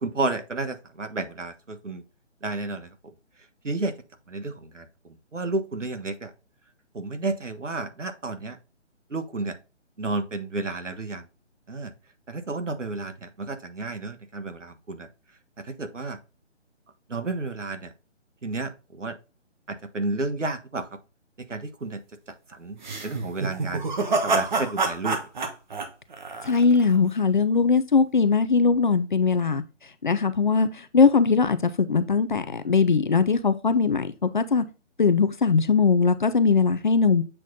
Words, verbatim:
คุณพ่อเนี่ยก็น่าจะสามารถแบ่งเวลาช่วยคุณได้แน่นอนเลยครับผมทีนี้อยากจะกลับมาในเรื่องของงานครับผมเพราะว่าลูกคุณเนี่ยยังเล็กอะผมไม่แน่ใจว่าณตอนเนี้ยลูกคุณเนี่ยนอนเป็นเวลาแล้วหรือยังเออแต่ถ้าเกิดว่านอนเป็นเวลาเนี่ยมันก็อาจจะง่ายเนาะในการแบ่งเวลาของคุณน่ะแต่ถ้าเกิดว่าอนอนไม่เป็นเวลาเนี่ยทีเนี้ยผมว่าอาจจะเป็นเรื่องยากหรือเปล่าครับในการที่คุณเนี่ยจะจัดสรรในเรื่องของเวลางานกับเวลาที่จะดูแลลูกใช่แล้วค่ะเรื่องลูกเนี่ยโชคดีมากที่ลูกนอนเป็นเวลานะคะเพราะว่าด้วยความที่เราอาจจะฝึกมาตั้งแต่เบบี๋เนาะที่เขาคลอดใหม่ๆเขาก็จะตื่นทุกสามชั่วโมงแล้วก็จะมีเวลาให้นม